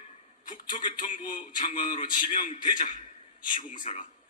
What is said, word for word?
국토교통부 장관으로 지명되자 시공사가